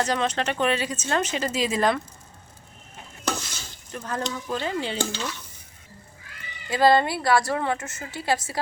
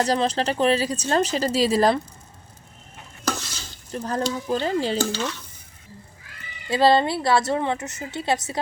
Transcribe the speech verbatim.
ভাজা মশলাটা করে রেখেছিলাম সেটা দিয়ে দিলাম, একটু ভালোভাবে করে নেড়ে নেব। এবার আমি গাজর, মটরশুঁটি, ক্যাপসিকাম